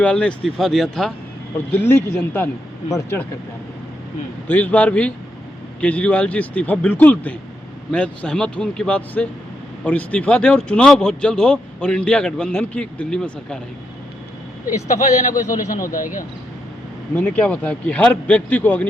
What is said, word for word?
केजरीवाल ने इस्तीफा दिया था और दिल्ली की जनता ने बढ़ चढ़ कर प्यार दिया। तो इस बार भी केजरीवाल जी इस्तीफा बिल्कुल दें, मैं सहमत हूं उनकी बात से, और इस्तीफा दें और चुनाव बहुत जल्द हो और इंडिया गठबंधन की दिल्ली में सरकार आएगी। इस्तीफा देना कोई सोल्यूशन होता है क्या? मैंने क्या बताया कि हर व्यक्ति को अग्नि